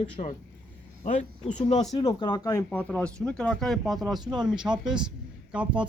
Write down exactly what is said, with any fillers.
Այդ ուսումնասիրելով կրակային պատրաստությունը, կրակային պատրաստությունը անմիջապես կապված